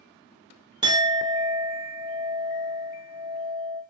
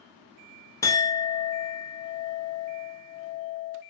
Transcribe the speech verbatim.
(no speech)